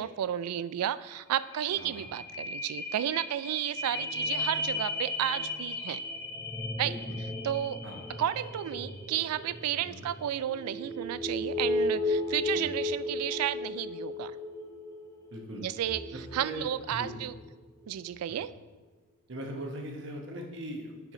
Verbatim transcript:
Not for only India, आप कहीं की भी बात कर लीजिए, कहीं ना कहीं ये सारी चीजें हर जगह पे आज भी हैं, राइट? तो अकॉर्डिंग टू मी कि यहाँ पे पेरेंट्स का कोई रोल नहीं होना चाहिए एंड फ्यूचर जनरेशन के लिए शायद नहीं भी होगा। जैसे हम लोग आज जो जी जी कहिए। जी, मैं ऐसा बोल रहा था कि जैसे होता है ना कि